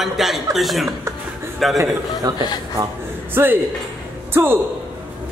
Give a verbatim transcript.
One day 不行。对对对。OK， 好，three, two.